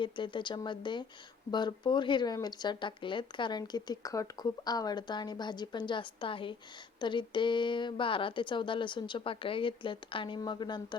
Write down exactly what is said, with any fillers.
घेतले, त्याच्यामध्ये भरपूर हिरव्या मिरच्या टाकल्यात, कारण की तिखट खूप आवडतं आणि भाजी पण जास्त आहे. तरी ते बारा ते चौदा लसूणच्या पाकळ्या घेतल्यात आणि मग नंतर